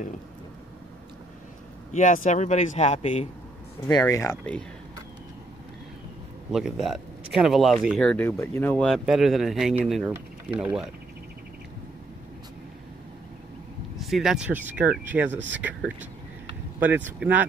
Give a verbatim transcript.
Yes, everybody's happy. Very happy. Look at that. It's kind of a lousy hairdo, but you know what? Better than it hanging in her, you know what? See, that's her skirt. She has a skirt. But it's not